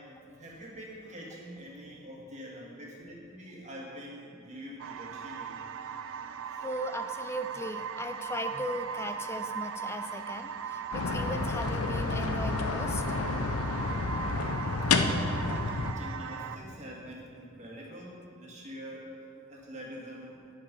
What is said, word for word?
Have you been catching any of the alarm? Definitely, I've been glued to the T V. Oh, absolutely. I try to catch as much as I can. Which events have you been enjoying the most? Gymnastics has been incredible. The sheer athleticism